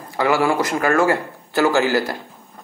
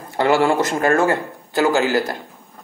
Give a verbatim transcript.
अगला दोनों क्वेश्चन कर लोगे? चलो कर ही लेते हैं।